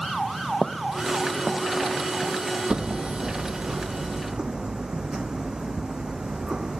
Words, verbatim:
(no speech)